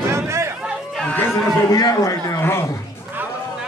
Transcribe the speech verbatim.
I guess that's where we at right now, huh?